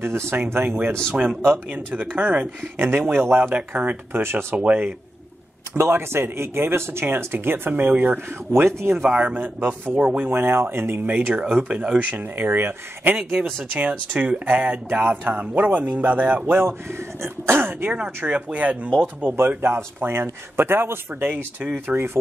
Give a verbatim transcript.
did the same thing. We had to swim up into the current, and then we allowed that current to push us away. But like I said, it gave us a chance to get familiar with the environment before we went out in the major open ocean area. And it gave us a chance to add dive time. What do I mean by that? Well, during our trip, we had multiple boat dives planned, but that was for days two, three, four,